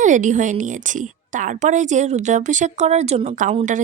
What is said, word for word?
Ready হয়ে নিয়েছি। তারপরে যে রুদ্রাভিষেক করার জন্য কাউন্টারে